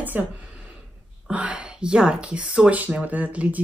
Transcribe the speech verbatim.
яркий, сочный вот этот леденец.